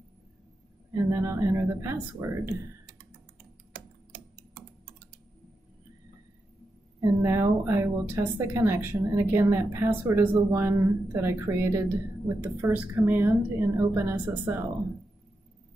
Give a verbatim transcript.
And then I'll enter the password. And now I will test the connection. And again, that password is the one that I created with the first command in OpenSSL.